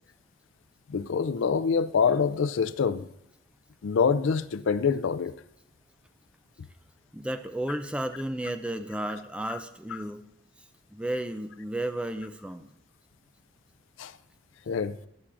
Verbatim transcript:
Because now we are part of the system, not just dependent on it. That old sadhu near the ghat asked you, where, you, where were you from? And